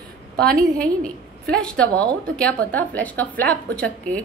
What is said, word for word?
पानी है ही नहीं। फ्लैश दबाओ तो क्या पता फ्लैश का फ्लैप उचक के